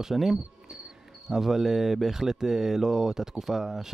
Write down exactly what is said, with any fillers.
שנים, אבל בהחלט לא אותה תקופה